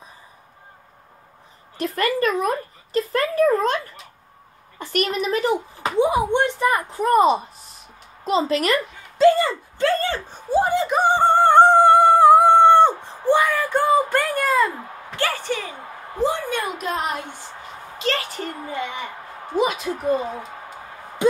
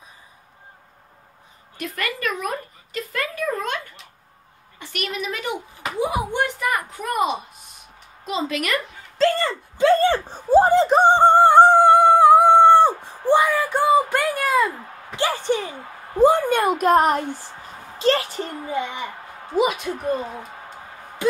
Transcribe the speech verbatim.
Defender run. Defender run. I see him in the middle. What was that cross? Go on, Bingham. Bingham. Bingham. What a goal. What a goal, Bingham. Get in. one nil, guys. Get in there. What a goal.